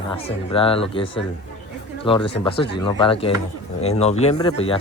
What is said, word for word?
a sembrar lo que es el flor de cempasúchil, ¿no? Para que en noviembre pues ya